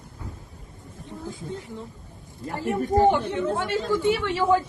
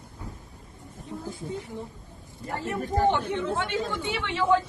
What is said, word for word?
А їм похеру, вони куди ви його